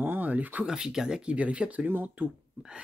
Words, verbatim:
L'échographie cardiaque qui vérifie absolument tout.